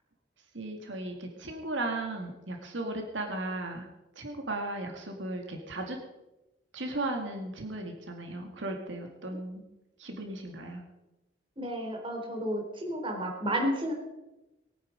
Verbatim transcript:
혹시 저희 이렇게 친구랑 약속을 했다가 친구가 약속을 이렇게 자주 취소하는 친구들이 있잖아요. 그럴 때 어떤 기분이신가요? 네, 어, 저도 친구가 막 많지는